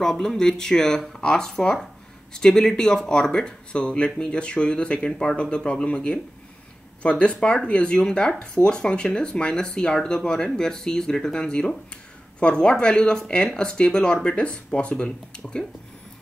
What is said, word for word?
problem which uh, asked for stability of orbit. So let me just show you the second part of the problem again. For this part, we assume that force function is minus c r to the power n, where c is greater than zero. For what values of n a stable orbit is possible? Okay.